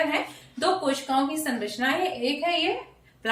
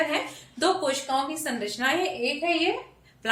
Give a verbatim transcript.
है, दो कोशिकाओं की संरचना है। एक है ये